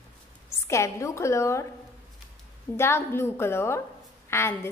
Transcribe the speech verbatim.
sky blue color, dark blue color, and this